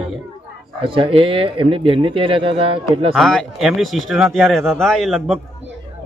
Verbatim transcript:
અચ્છા, એ એમની બહેનને ત્યાં રહેતા હતા કેટલા? હા, એમની સિસ્ટરના ત્યાં રહેતા હતા. એ લગભગ